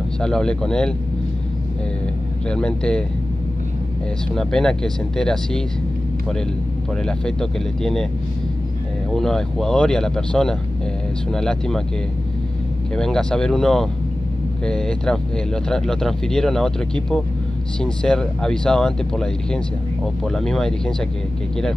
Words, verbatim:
Ya lo hablé con él, eh, realmente es una pena que se entere así por el, por el afecto que le tiene eh, uno al jugador y a la persona. Eh, es una lástima que, que venga a saber uno que es, eh, lo, tra lo transfirieron a otro equipo sin ser avisado antes por la dirigencia o por la misma dirigencia que, que quiera el